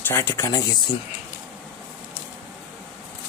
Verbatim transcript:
Try to connect his thing.